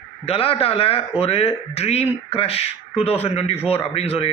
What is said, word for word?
கலாட்டாவில் ஒரு dream crush two thousand twenty four அப்படின்னு சொல்லி